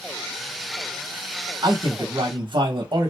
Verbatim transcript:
I think that writing violent articles